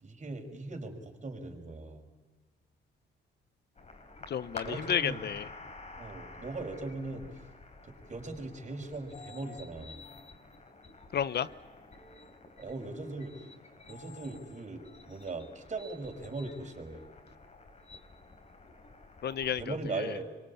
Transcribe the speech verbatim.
이게 이게 너무 걱정이 되는 거야. 좀 많이 힘들겠네. 어, 너가 여자면은 그 여자들이 제일 싫어하는 게 대머리잖아. 그런가? 어, 여자들 여자들 그 뭐냐 키 작은 거보다 대머리 더 싫어해. 그런 얘기하니까 대머리 되게 나의